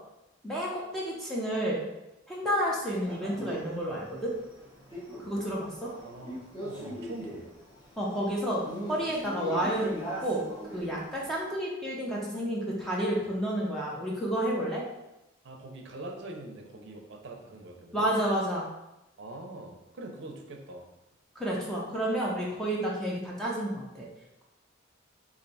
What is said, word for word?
맨 꼭대기층을 횡단할 수 있는 이벤트가 있는 걸로 알거든? 그거 들어봤어? 어, 거기서 허리에다가 와이어를 묶고 그 약간 쌍둥이 빌딩 같이 생긴 그 다리를 건너는 거야. 우리 그거 해볼래? 아, 거기 갈라져 있는데 거기 왔다 갔다 하는 거야? 근데? 맞아, 맞아. 아, 그래, 그것도 좋겠다. 그래, 좋아. 그러면 우리 거의 다 계획이 다 짜진 것 같아.